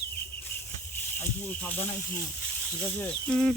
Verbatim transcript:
আইসু সাবধানে আইসু ঠিক আছে।